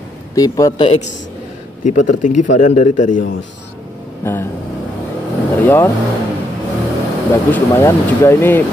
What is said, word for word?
tipe T X, tipe tertinggi varian dari Terios. Nah, interior bagus lumayan juga ini.